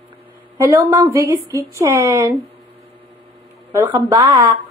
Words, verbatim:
Hello, Mang Vicky's Kitchen! Welcome back!